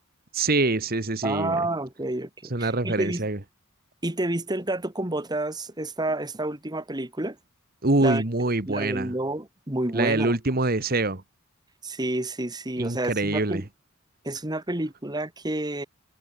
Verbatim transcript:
Sí, sí, sí, sí. Ah, ok, ok. Es una ¿Y te referencia. vis- y te viste El gato con botas, esta, esta última película? La, Uy, muy la del buena. lobo, muy La del buena. último deseo. Sí, sí, sí. O sea, es una, pel- Increíble. es una película